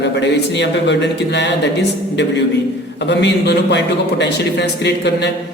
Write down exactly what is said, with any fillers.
पड़ेगा, इसलिए यहाँ पे बर्डन कितना आया, दैट इज डब्ल्यू बी। अब हमें इन दोनों पॉइंटों का पोटेंशियल डिफरेंस क्रिएट करना है।